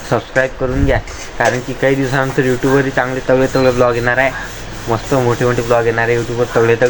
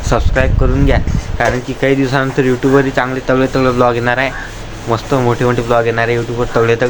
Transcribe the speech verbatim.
Subscribe करून घ्या, कारण की काही दिवसानंतर यूट्यूबवरही चांगले तगडे तगडे ब्लॉग येणार आहे. मस्त मोठे मोठे ब्लॉग येणार आहे यूट्यूबवर तगडे तगडे.